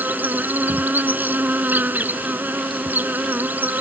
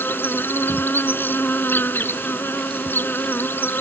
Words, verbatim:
(no speech)